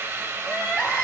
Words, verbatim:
(no speech)